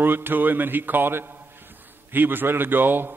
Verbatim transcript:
threw it to him and he caught it. He was ready to go.